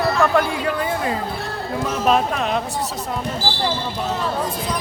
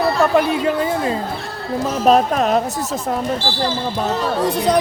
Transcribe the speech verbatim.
Papaligo ngayon eh. Yung mga bata, kasi sa summer kasi yung mga bata. Oo, sa